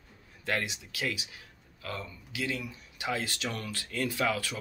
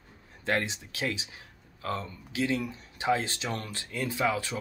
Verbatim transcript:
that is the case. Um, getting Tyus Jones in foul trouble